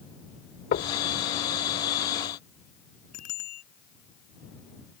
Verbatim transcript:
(no speech)